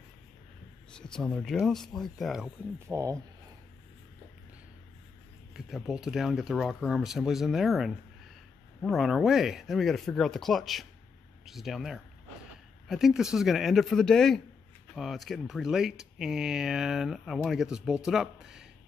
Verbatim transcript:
Sits on there just like that. Hope it didn't fall. Get that bolted down, get the rocker arm assemblies in there, and we're on our way. Then we got to figure out the clutch, which is down there. I think this is going to end it for the day. Uh, it's getting pretty late, and I want to get this bolted up.